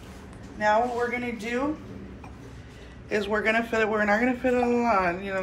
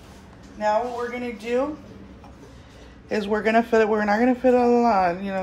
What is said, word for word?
Now what we're gonna do is we're gonna fit it, we're not gonna fit it all on, you know.